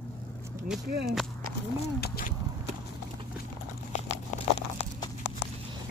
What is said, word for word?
Ini